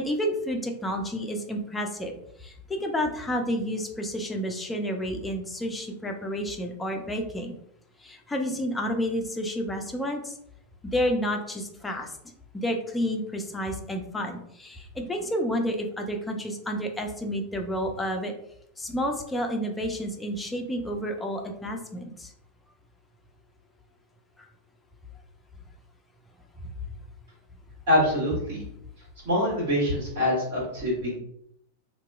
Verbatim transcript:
Even food technology is impressive. Think about how they use precision machinery in sushi preparation or baking. Have you seen automated sushi restaurants? They're not just fast, they're clean, precise, and fun. It makes you wonder if other countries underestimate the role of small scale innovations in shaping overall advancement. Absolutely. Small innovations adds up to big